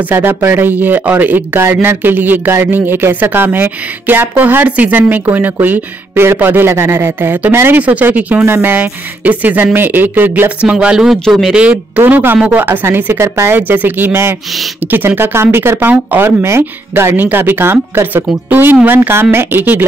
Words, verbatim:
ज़्यादा पड़ रही है और एक गार्डनर के लिए गार्डनिंग एक ऐसा काम है कि आपको हर सीजन में कोई ना कोई पेड़ पौधे लगाना रहता है। तो मैंने भी सोचा कि क्यों ना मैं इस सीजन में एक ग्लव्स मंगवा लूँ जो मेरे दोनों कामों को आसानी से कर पाए, जैसे कि मैं किचन का काम भी कर पाऊँ और मैं गार्डनिंग का भी काम कर सकूँ। टू इन वन काम मैं एक ही